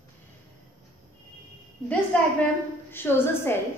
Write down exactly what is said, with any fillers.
This diagram shows a cell